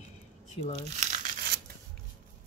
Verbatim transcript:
kilos.